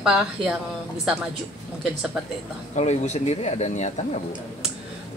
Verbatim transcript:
apa yang bisa maju, mungkin seperti itu. Kalau Ibu sendiri ada niatan nggak Bu?